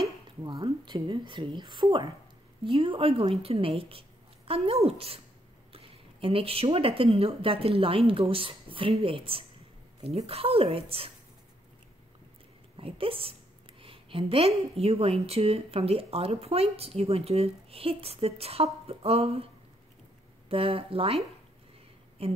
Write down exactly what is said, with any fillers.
One, two, three, four. You are going to make a note. And make sure that the, no that the line goes through it. Then you color it. Like this. And then you're going to, from the other point, you're going to hit the top of the line.